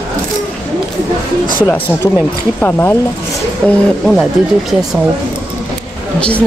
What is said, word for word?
Ceux-là sont au même prix, pas mal. Euh, on a des deux pièces en haut, dix-neuf